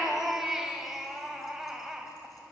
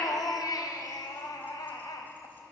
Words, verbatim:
(no speech)